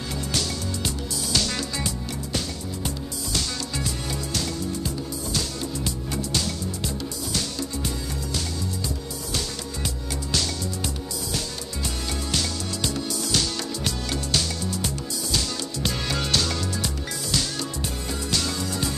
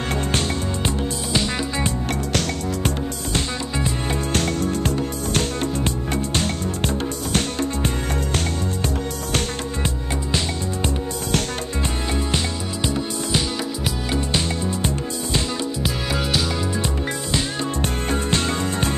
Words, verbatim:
(no speech)